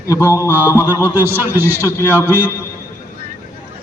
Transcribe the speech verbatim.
এবং আমাদের মধ্যে এসেছেন বিশিষ্ট ক্রীড়াবিদ